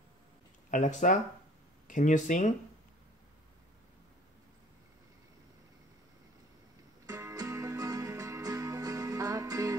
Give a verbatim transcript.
Alexa, can you sing?